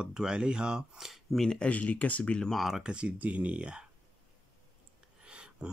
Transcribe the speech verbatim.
الرد عليها من أجل كسب المعركة الذهنية.